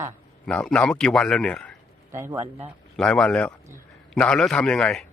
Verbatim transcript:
หนาวหนาวมากี่วันแล้วเนี่ยหลายวันแล้วหลายวันแล้วหนาวแล้วทำยังไง